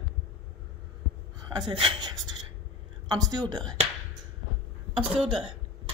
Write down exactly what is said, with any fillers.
I said that yesterday. I'm still done. I'm still done.